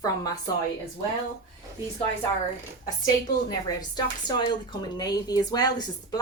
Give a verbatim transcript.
from Masai as well. These guys are a staple, never out of stock style. They come in navy as well. This is the black